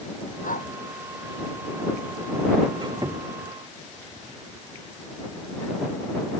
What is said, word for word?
(no speech)